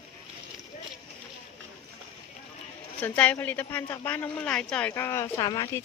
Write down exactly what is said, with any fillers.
สนใจผลิตภัณฑ์จากบ้านน้องบุญหลายจ่อยก็สามารถที่